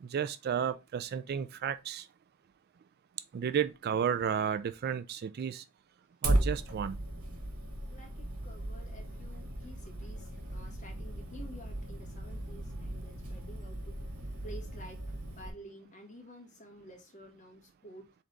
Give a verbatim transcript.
Just uh, presenting facts. Did it cover uh, different cities or just one? Like it covered a few key cities, uh, starting with New York in the seventies and then spreading out to places like Berlin and even some lesser known sports